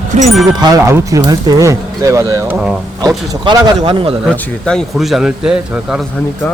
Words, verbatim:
프레임 이거 발 아웃힐을 할 때 네 맞아요. 어. 아웃힐 저 깔아가지고 하는 거잖아요. 그렇지. 땅이 고르지 않을 때 저걸 깔아서 하니까